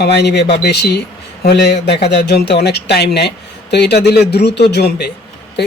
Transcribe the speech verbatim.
সময় নেবে বা বেশি হলে দেখা যায় জমতে অনেক টাইম নেয়। তো এটা দিলে দ্রুত জমবে। তো